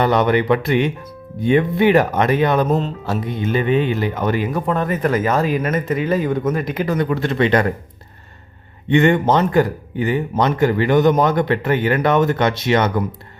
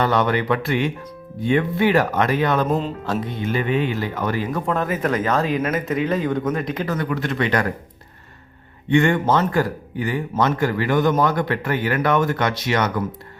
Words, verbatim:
ஆனால் அவரை பற்றி எவ்விட அடையாளமும் அங்கு இல்லவே இல்லை. அவர் எங்கே போனார்னே தெரியல, யார் என்னன்னே தெரியல. இவருக்கு வந்து டிக்கெட் வந்து கொடுத்துட்டு போயிட்டாரு. இது மான்கர் இது மான்கர் வினோதமாக பெற்ற இரண்டாவது காட்சியாகும்.